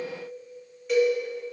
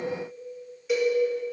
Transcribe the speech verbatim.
(no speech)